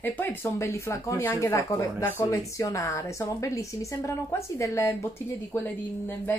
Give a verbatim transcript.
E poi sono belli flaconi anche da, flacone, da collezionare, sì. Sono bellissimi, sembrano quasi delle bottiglie di quelle di